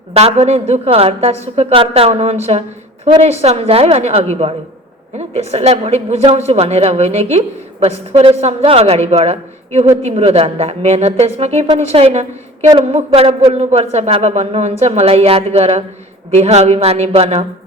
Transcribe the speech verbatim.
बाबु नै दुःख हर्ता सुखकर्ता हुनुहुन्छ। थोरै सम्झायो अनि अघि बढ्यो हैन। त्यसैलाई बढी बुझाउँछु भनेर होइन कि बस थोरै सम्झा अगाडि बढ, यो हो तिम्रो धन्दा, मेहनत त्यसमा केही पनि छैन, केवल मुखबाट बोल्नुपर्छ। बाबा भन्नुहुन्छ मलाई याद गर, देह अभिमानी बन।